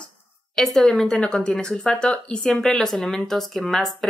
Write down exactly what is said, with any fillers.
Este obviamente no contiene sulfato y siempre los elementos que más